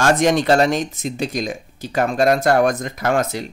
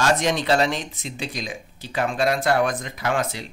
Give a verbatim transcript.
आज या निकालाने सिद्ध केलं की कामगारांचा आवाज जर ठाम असेल